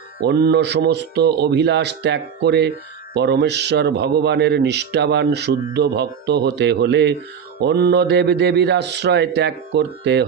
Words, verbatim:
অন্য সমস্ত অভিলাষ ত্যাগ করে পরমেশ্বর ভগবানের নিষ্ঠাবান শুদ্ধ ভক্ত হতে হলে অন্য দেবদেবীর আশ্রয় ত্যাগ করতে